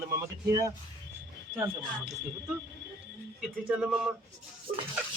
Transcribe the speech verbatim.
ਮਾਮਾ ਕਿੱਥੇ ਆ? ਚੱਲ ਮਾਮਾ ਕਿੱਥੇ ਪੁੱਤ, ਕਿੱਥੇ ਚੱਲ ਮਾਮਾ?